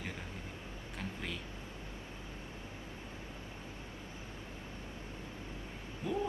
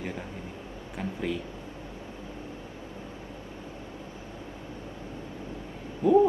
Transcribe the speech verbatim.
daerah ini kan free. Uh,